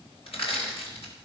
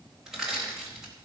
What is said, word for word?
(no speech)